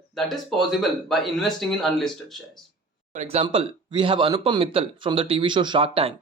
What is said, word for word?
That is possible by investing in unlisted shares. For example, we have Anupam Mittal from the T V show Shark Tank,